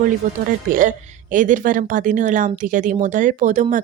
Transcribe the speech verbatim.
பொழிவு தொடர்பில் எதிர்வரும் பதினேழாம் திகதி முதல் பொதுமக்கள்